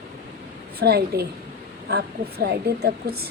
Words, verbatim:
Friday, आपको Friday तक कुछ